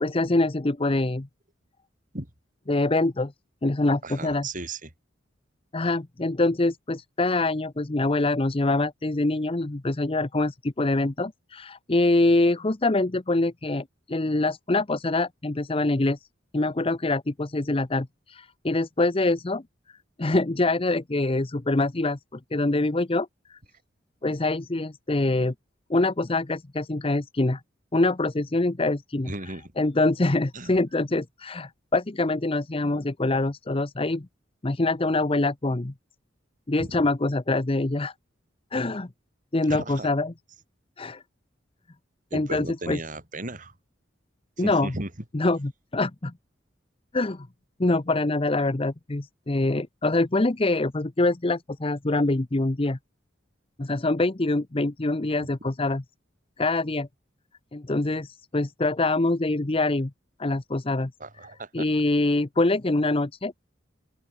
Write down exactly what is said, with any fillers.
pues se hacen ese tipo de, de eventos, que son las Ajá, posadas. sí, sí. Ajá, entonces, pues cada año, pues mi abuela nos llevaba desde niños, nos empezó a llevar como este tipo de eventos. Y justamente ponle que el- las, una posada empezaba en la iglesia, y me acuerdo que era tipo seis de la tarde. Y después de eso, ya era de que súper masivas, porque donde vivo yo, pues ahí sí, este, una posada casi casi en cada esquina, una procesión en cada esquina. Entonces, sí, entonces, básicamente nos íbamos de colados todos ahí. Imagínate una abuela con diez chamacos atrás de ella, yendo a posadas. Y pues no Entonces, pues, tenía pena. no, no, no para nada, la verdad. Este, o sea, y ponle que, pues, que ves que las posadas duran veintiún días. O sea, son veintiún veintiún días de posadas, cada día. Entonces, pues tratábamos de ir diario a las posadas. Y ponle que en una noche